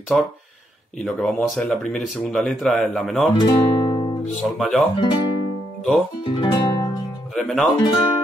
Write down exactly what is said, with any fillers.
y lo que vamos a hacer en la primera y segunda letra es la menor, sol mayor, do, re menor,